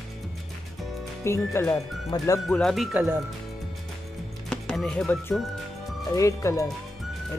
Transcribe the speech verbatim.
Pink colour मतलब गुलाबी colour, and है बच्चों रेड कलर।